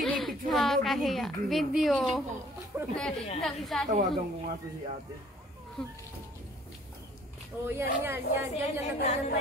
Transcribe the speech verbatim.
Nakakahiya. Video. Tawagan mo nga si ate. Oh, yan, yan, yan. Ganyan na ganyan.